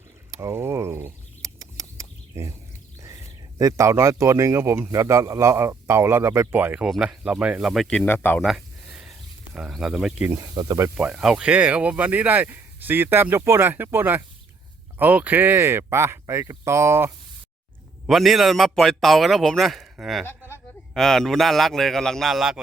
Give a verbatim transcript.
โอ้นี่นี่เต่าน้อยตัวหนึ่งครับผมเดี๋ยวเราเราเต่าเราจะไปปล่อยครับผมนะเราไม่เราไม่กินนะเต่านะอ่าเราจะไม่กินเราจะไปปล่อยโอเคครับผมวันนี้ได้สี่แต้มยกโป้หน่อยยกโป้หน่อยโอเคไปไปกันต่อวันนี้เรามาปล่อยเต่ากันนะผมนะอ่าอ่าดูน่ารักเลยกำลังน่ารัก